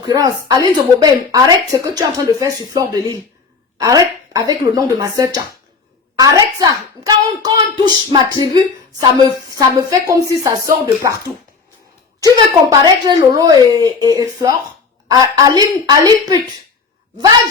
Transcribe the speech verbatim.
concurrence. Aline Zobobem, arrête ce que tu es en train de faire sur Fleur de Lille. Arrête avec le nom de ma soeur Tcha. Arrête ça. Quand on, quand on touche ma tribu, ça me, ça me fait comme si ça sort de partout. Tu veux comparer Lolo et, et, et Flore? Aline, Aline pute. Va